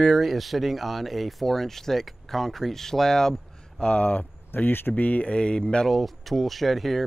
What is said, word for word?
Rear is sitting on a four inch thick concrete slab. Uh, there used to be a metal tool shed here.